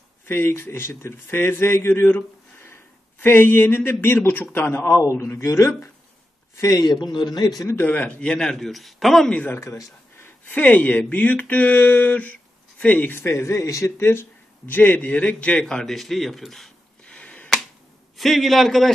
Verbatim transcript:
Fx eşittir Fz görüyorum. Fy'nin de bir buçuk tane A olduğunu görüp Fy bunların hepsini döver, yener diyoruz. Tamam mıyız arkadaşlar? Fy büyüktür. Fx, Fz eşittir C diyerek C kardeşliği yapıyoruz. Sevgili arkadaşlar,